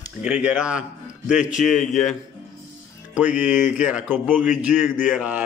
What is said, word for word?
Grigherà De Ceglie, poi chi era? Con Borri Girdi era